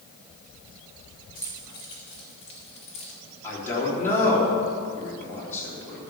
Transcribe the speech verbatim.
I don't know, he replied simply.